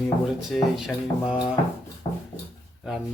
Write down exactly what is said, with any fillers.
নিয়ে বসেছে ঈশানীর মা রান্না।